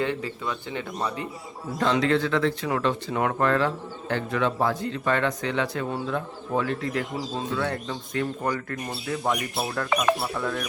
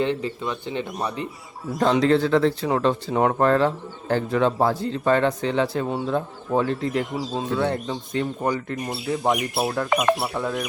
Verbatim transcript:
দেখতে পাচ্ছেন এটা মাদি। ডান দিকে যেটা দেখছেন ওটা হচ্ছে নর পায়রা, এক জোড়া বাজির পায়রা সেল আছে বন্ধুরা। কোয়ালিটি দেখুন বন্ধুরা, একদম সেম কোয়ালিটির মধ্যে বালি পাউডার কাসমা কালারের